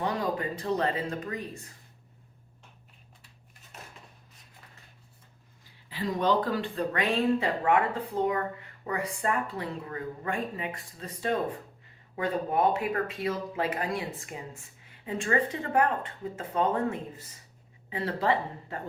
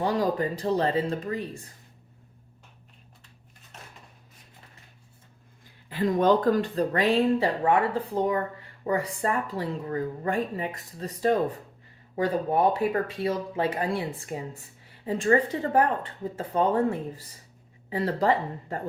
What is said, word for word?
swung open to let in the breeze, and welcomed the rain that rotted the floor where a sapling grew right next to the stove, where the wallpaper peeled like onion skins and drifted about with the fallen leaves, and the button that was